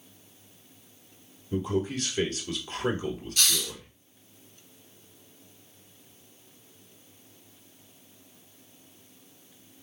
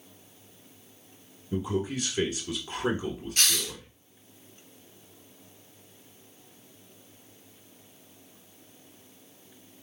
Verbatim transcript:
Mukoki's face was crinkled with joy.